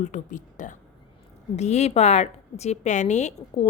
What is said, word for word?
উল্টো পিঠটা দিয়ে এবার যে প্যানে